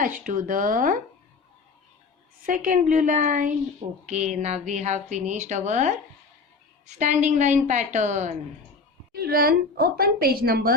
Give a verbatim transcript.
attach to the second blue line. Okay, now we have finished our standing line pattern. Children, open page number